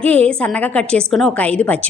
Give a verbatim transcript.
అలాగే సన్నగా కట్ చేసుకున్న ఒక ఐదు పచ్చి